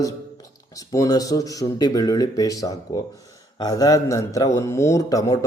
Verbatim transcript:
ಸ್ಪೂನಷ್ಟು ಶುಂಠಿ ಬೆಳ್ಳುಳ್ಳಿ ಪೇಸ್ಟ್ ಸಾಕು. ಅದಾದ ನಂತರ ಒಂದು ಮೂರು ಟೊಮೊಟೊ